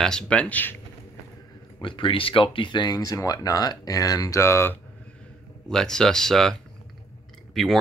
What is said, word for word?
Nice bench with pretty sculpty things and whatnot, and uh, lets us uh, be warm.